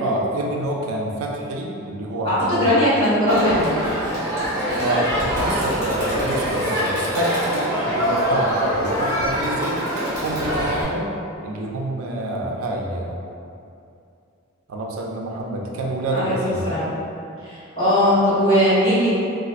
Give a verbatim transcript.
آه، ابنه كان فتحي اللي هو أعتقد حكيم. رانيا كانت مرات ابنه. آه، بس بس بس فتحي بالعربي والإنجليزي هم كانوا اللي هم هاي اللهم صل على محمد كانوا أولاد عليه الصلاة الرسول. والسلام. آه طب ونيلي